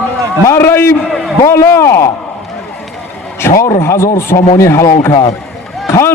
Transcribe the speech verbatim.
Marai bola. Chor hazor somoni halol kard.